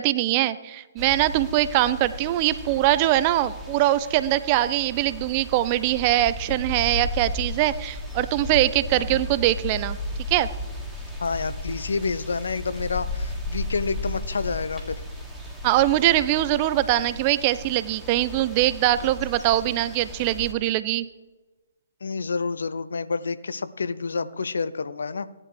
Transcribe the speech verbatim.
नहीं है। मैं ना तुमको एक काम करती हूँ, ये पूरा जो है ना पूरा उसके अंदर के आगे ये भी लिख दूंगी कॉमेडी है, एक्शन है या क्या चीज है, और तुम फिर एक एक करके उनको देख लेना, ठीक है? हाँ यार प्लीज ये भेज दो ना, एकदम मेरा वीकेंड एकदम अच्छा जाएगा फिर। हाँ और मुझे रिव्यू जरूर बताना कि भाई कैसी लगी, कहीं तुम देख दाख लो फिर बताओ भी ना कि अच्छी लगी बुरी लगी। नहीं जरूर जरूर, मैं एक बार देख के सबके रिव्यूज आपको शेयर करूंगा, है ना।